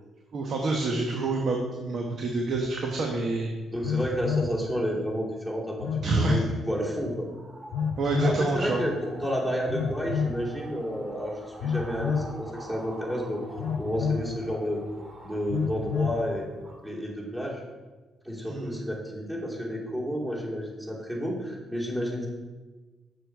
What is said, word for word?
Du coup, enfin, tu sais, j'ai toujours eu ma ma bouteille de gaz, des trucs comme ça, mais Donc c'est vrai que la sensation, elle est vraiment différente à partir du moment où tu bois le fond, quoi. Ouais, Après, exactement, c'est tu vrai vois? que dans dans la barrière de corail, j'imagine, heu, alors j'y suis jamais allé, c'est pour ça que ça m'intéresse de de me renseigner ce genre de de d'endroits et et et de plages et surtout Mmh. aussi d'activités parce que les coraux, moi j'imagine ça très beau, mais j'imagine